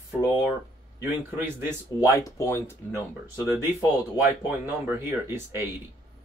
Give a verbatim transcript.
floor, you increase this white point number. So the default white point number here is eighty.